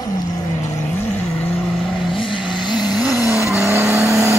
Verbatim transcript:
(no speech)